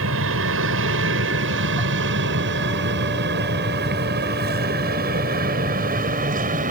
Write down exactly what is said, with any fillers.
(no speech)